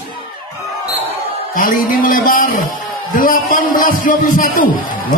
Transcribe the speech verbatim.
Kali ini melebar delapan belas dua puluh satu.